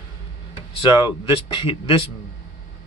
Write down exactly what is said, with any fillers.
So this this